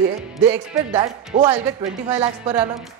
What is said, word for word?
they expect that, oh, I'll get twenty-five lakhs per annum.